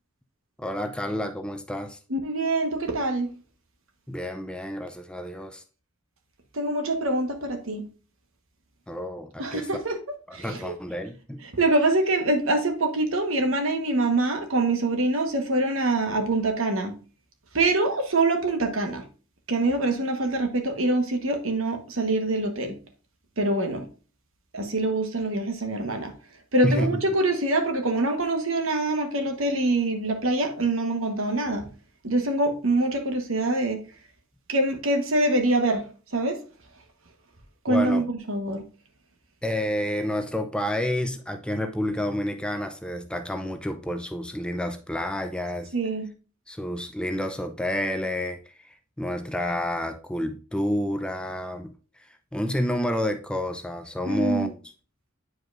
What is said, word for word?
Hola Carla, ¿cómo estás? Muy bien, ¿tú qué tal? Bien, bien, gracias a Dios. Tengo muchas preguntas para ti. Oh, aquí estás para responder. Lo que pasa es que eh, hace poquito mi hermana y mi mamá con mi sobrino se fueron a, a Punta Cana, pero solo a Punta Cana, que a mí me parece una falta de respeto ir a un sitio y no salir del hotel. Pero bueno, así le gustan los viajes a mi hermana. Pero tengo mucha curiosidad porque como no han conocido nada más que el hotel y la playa, no me han contado nada. Entonces tengo mucha curiosidad de qué, qué se debería ver, ¿sabes? Cuéntame, Bueno, por favor. eh, nuestro país, aquí en República Dominicana, se destaca mucho por sus lindas playas, Sí, sus lindos hoteles, nuestra cultura, un sinnúmero de cosas. ujú, Somos